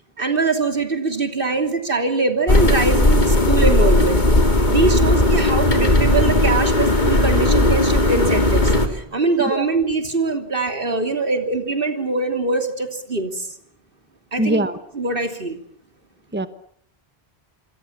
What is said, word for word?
and was associated which declines the child labor and rising school enrollment. These shows ki how predictable the cash for school condition can shift incentives. I mean, government needs to imply, uh, you know, i- implement more and more such of schemes. I think Yeah, that's what I feel. yeah.